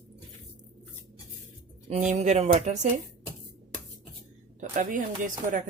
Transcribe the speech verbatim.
नीम गर्म वाटर से। तो अभी हम जो इसको रख